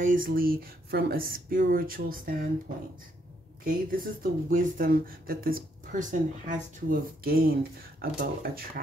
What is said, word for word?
wisely from a spiritual standpoint. Okay, this is the wisdom that this person has to have gained about attraction.